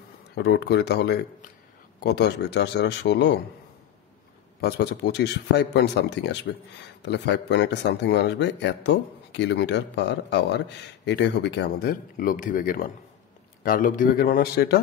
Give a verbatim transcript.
Road করি তাহলে কত আসবে? চার চারা ষোলো, পাঁচ পাঁচে পঁচিশ, ফাইভ পয়েন্ট সামথিং আসবে। তাহলে ফাইভ পয়েন্ট একটা সামথিং মান আসবে এত কিলোমিটার পার আওয়ার। এটাই হবে কি আমাদের লব্ধি বেগের মান। কার লব্ধি বেগের মান আসছে এটা?